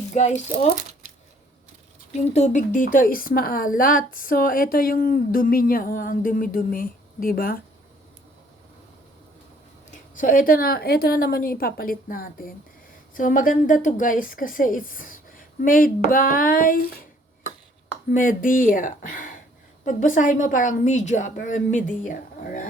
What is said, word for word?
Guys, oh. Yung tubig dito is maalat. So, ito yung dumi niya, oh. Ang dumi-dumi. Diba? So, ito na, ito na naman yung ipapalit natin. So, maganda to guys kasi it's made by Medea. Pagbasahin mo parang media, pero media. Alright?